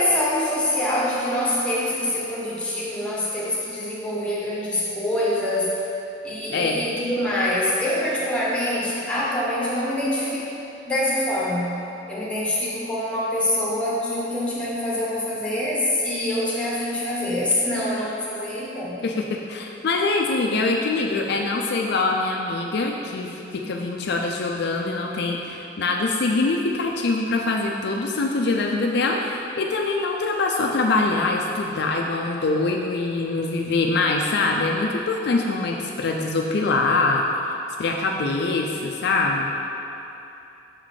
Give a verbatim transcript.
pressão social de que nós temos que ser produtivos, nós temos que desenvolver grandes coisas e, é. e tudo mais. Eu, particularmente, atualmente, não me identifico dessa forma. Eu me identifico como uma pessoa que o que eu tiver que fazer, eu vou fazer, se eu tiver a fim de fazer. Se não, eu não vou fazer, então. Mas é isso, amiga, é o equilíbrio. É não ser igual a minha amiga, que fica vinte horas jogando e não tem nada significativo para fazer todo o santo dia da vida dela, e também não só trabalhar, estudar igual um doido e não viver mais, sabe? É muito importante momentos para desopilar, esfriar a cabeça, sabe?